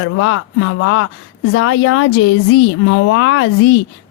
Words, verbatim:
வா மவா, ஜாயா ஜேசி மவாசி,